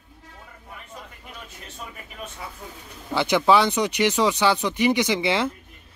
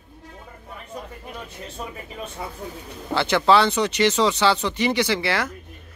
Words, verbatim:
अच्छा पाँच सौ, छः सौ और सात सौ, तीन किस्म के हैं।